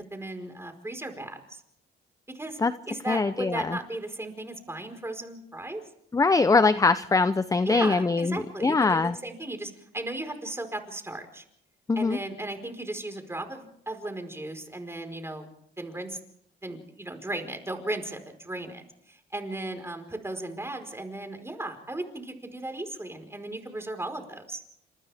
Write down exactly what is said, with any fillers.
put them in, uh, freezer bags. Because That's a is good that would that idea. not be the same thing as buying frozen fries? Right, or like hash browns, the same thing, I Yeah, mean, exactly. It's it's the yeah. same thing. You just I know you have to soak out the starch, and Mhm. then and I think you just use a drop of of lemon juice and then, you know, then rinse then, you know, drain it. Don't rinse it, but drain it. And then, um, put those in bags, and then, yeah, I would think you could do that easily, and and then you could preserve all of those.